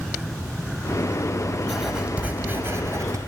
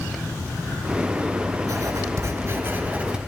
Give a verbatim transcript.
(no speech)